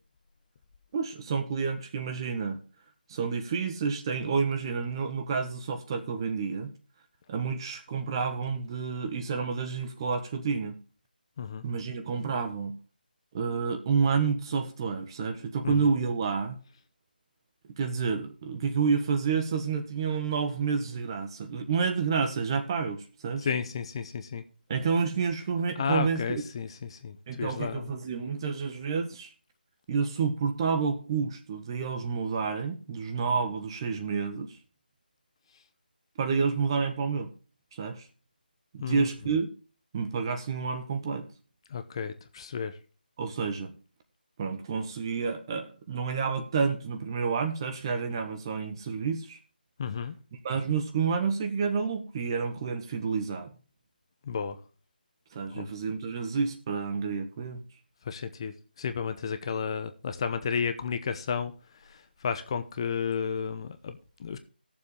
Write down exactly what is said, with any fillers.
Pois, são clientes que imagina, são difíceis, têm, ou imagina, no, no caso do software que eu vendia, a muitos compravam de. Isso era uma das dificuldades que eu tinha. Uhum, Imagina, compravam eh, um ano de software, percebes? Então quando uhum, eu ia lá, quer dizer, o que é que eu ia fazer se eles ainda tinham nove meses de graça? Não é de graça, é já pagos, percebes? sim, sim, sim, sim, sim. Então eles tinham-os conven- Ah, ok, convencido. sim, sim, sim. Tu Então ias o que é que eu lá. fazia? Muitas das vezes eu suportava o custo de eles mudarem, dos nove ou dos seis meses, para eles mudarem para o meu, percebes? Desde Uhum, que me pagassem um ano completo. ok, estou a perceber. Ou seja, pronto, conseguia, ah, não ganhava tanto no primeiro ano, percebes? Que já ganhava só em serviços, Uhum, mas no segundo ano eu sei que era lucro e era um cliente fidelizado. boa, Percebes? Eu boa. fazia muitas vezes isso para angariar clientes. Faz sentido. Sim, para manter aquela. Lá está, manter aí a comunicação faz com que uh,